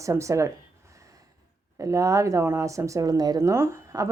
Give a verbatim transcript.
ആശംസകൾ എല്ലാവിധ ഓണാശംസകളും നേരുന്നു. അപ്പോൾ